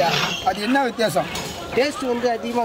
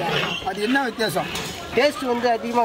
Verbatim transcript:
அது என்ன வித்தியாசம்? டேஸ்ட் வந்து அதிகமாக